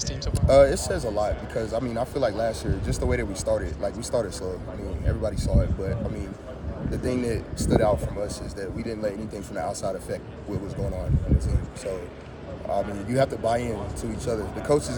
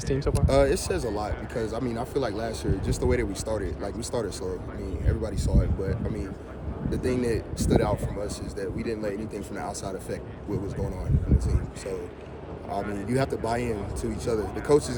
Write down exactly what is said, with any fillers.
team so far? Uh, it says a lot because, I mean, I feel like last year, just the way that we started, like we started slow. I mean, everybody saw it, but, I mean, the thing that stood out from us is that we didn't let anything from the outside affect what was going on in the team. So, I mean, you have to buy in to each other. The coaches